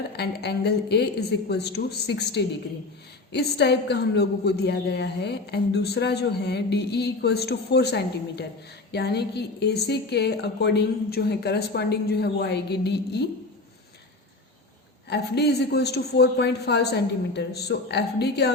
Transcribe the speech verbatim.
And angle A is equals to sixty degree. इस type का हम लोगों को दिया गया है। एंड दूसरा जो है D E equals to four centimetre, यानी कि ए सी के अकॉर्डिंग जो है करस्पॉन्डिंग जो है वो आएगी D E. F D is equals to four point five centimetre. So F D के